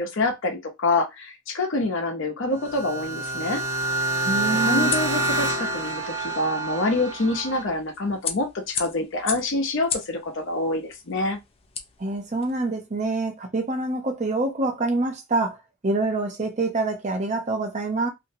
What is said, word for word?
寄せ合ったりとか、近くに並んで浮かぶことが多いんですね。他の動物が近くにいるときは、周りを気にしながら仲間ともっと近づいて安心しようとすることが多いですね。えー、そうなんですね。カピバラのことよくわかりました。いろいろ教えていただきありがとうございます。